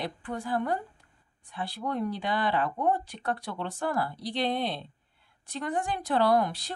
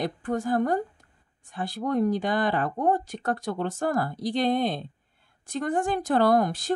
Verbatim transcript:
에프 삼은 사십오입니다. 라고 즉각적으로 써놔. 이게 지금 선생님처럼